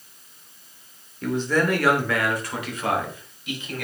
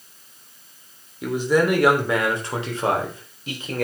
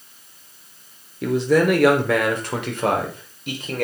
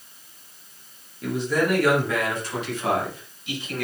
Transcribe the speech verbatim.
He was then a young man of twenty-five, eking